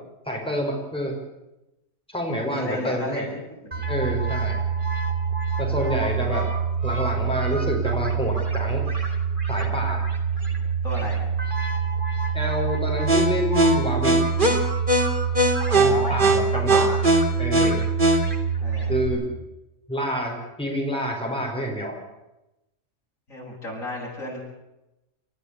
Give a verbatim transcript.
สายเติมอ่ะคือช่องไหนว่างจะเติมให้เออใช่แต่ส่วนใหญ่จะแบบหลังๆมารู้สึกจะมาโหดจังสายป่าตัวอะไรแอลตอนนั้นที่เล่นวาวิป่าแบบเออคือล่าพี่วิ่งล่าชาวบ้านเขาอย่างเดียวเออผมจำได้เลยเพื่อน